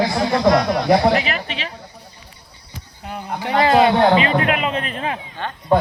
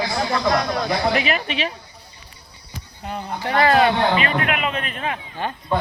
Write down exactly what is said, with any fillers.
देखिए देखिए हाँ हाँ बियूटी लगे दीजिए ना।